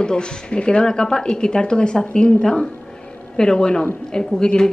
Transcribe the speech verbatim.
dos, le queda una capa y quitar toda esa cinta, pero bueno, el cookie tiene que